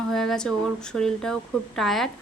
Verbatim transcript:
হয়ে গেছে, ওর শরীরটাও খুব টায়ার্ড।